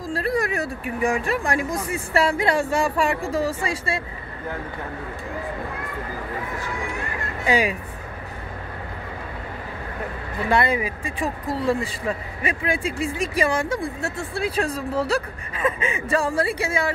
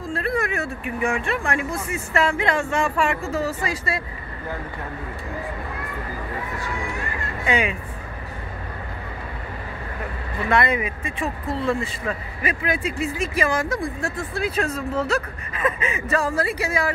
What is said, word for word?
Bunları görüyorduk Güngör'cüğüm. Hani bu sistem biraz daha farklı da olsa işte... Yani kendi ülkemizde istediğimiz seçimleri yapabiliriz. Evet. Bunlar evet de çok kullanışlı ve pratik. Biz Likyavan'da mıknatıslı bir çözüm bulduk. Camların kenarı